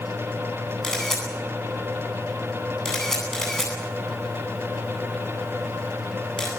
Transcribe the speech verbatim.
(no speech)